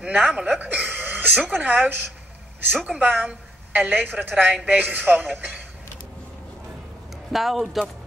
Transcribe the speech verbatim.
Namelijk, zoek een huis, zoek een baan en lever het terrein Bezingschoon op. Nou, dat